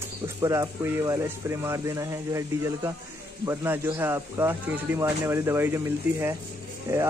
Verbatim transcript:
उस पर आपको ये वाला स्प्रे मार देना है जो है डीजल का, वरना जो है आपका चींचड़ी मारने वाली दवाई जो मिलती है